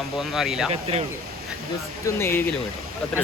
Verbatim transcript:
സംഭവം ഒന്നും അറിയില്ല. ജസ്റ്റ് ഒന്ന് ഏഴ് കിലോമീറ്റർ